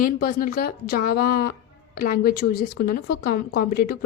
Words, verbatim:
నేను పర్సనల్గా Java language చూస్ చేసుకున్నాను ఫర్ కాం కాంపిటేటివ్